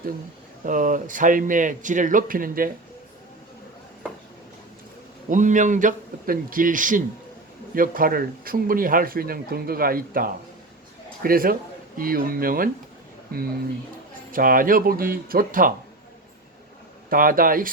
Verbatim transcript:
어, 삶의 질을 높이는데 운명적 어떤 길신 역할을 충분히 할 수 있는 근거가 있다. 그래서 이 운명은 음, 자녀 보기 좋다. 다다